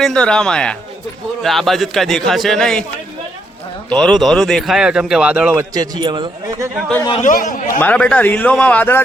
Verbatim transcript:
તો રામ આયા આ બાજુ કઈ દેખાશે નહીં ધોરું ધોરું દેખાય કેમ કે વાદળો વચ્ચે છીએ મારા બેટા રીલોમાં વાદળા